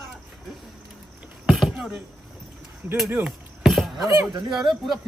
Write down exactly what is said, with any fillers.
दियो दियो। हां जल्दी आ रे पूरा